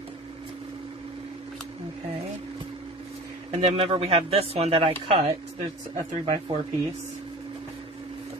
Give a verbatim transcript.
Okay. And then remember we have this one that I cut. There's a three by four piece.